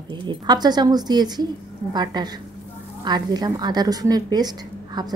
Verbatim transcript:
Half চা চামচ দিয়েছি বাটার আর দিলাম আদা রসুনের পেস্ট।